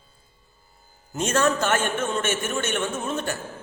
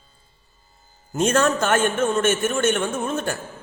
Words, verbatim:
நீதான் தாய் என்று உன்னுடைய திருவடியில் வந்து விழுந்துட்ட.